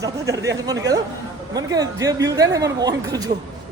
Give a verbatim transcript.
મને કહે મને કે જે બિલ થાય ને મને ફોન કરજો.